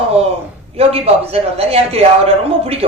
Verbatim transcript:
Yogi Babu sir வந்தாரு. எனக்கு அவரை ரொம்ப பிடிக்கும்.